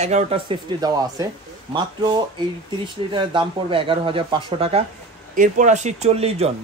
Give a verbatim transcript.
এগারোটার সেফটি দেওয়া আছে, মাত্র এই তিরিশ লিটারের দাম পড়বে এগারো হাজার পাঁচশো টাকা। এরপর আসি চল্লিশ জন